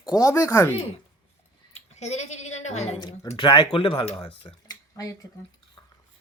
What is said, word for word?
কবে খাবি? সেদিনে চিলি চিকেনটা ভালো লাগছে, ড্রাই করলে ভালো হয়।